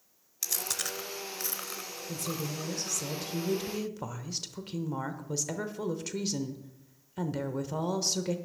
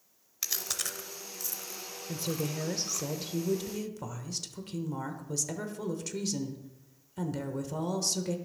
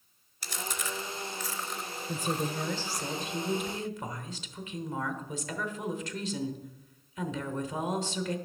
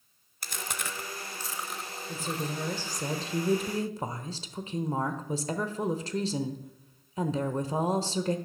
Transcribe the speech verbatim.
And so the Hares said he would be advised, for King Mark was ever full of treason, and therewithal Sir